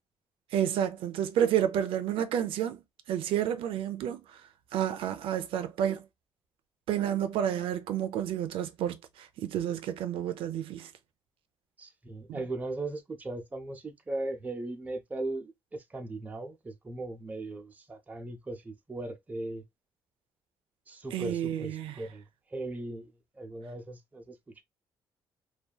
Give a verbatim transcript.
Exacto, entonces prefiero perderme una canción, el cierre, por ejemplo, a, a- a estar pe- penando para allá a ver cómo consigo transporte. Y tú sabes que acá en Bogotá es difícil. Sí. ¿Alguna vez has escuchado esta música de heavy metal escandinavo, que es como medio satánico, así fuerte, súper, súper, Eh, súper heavy? ¿Alguna vez has, has escuchado?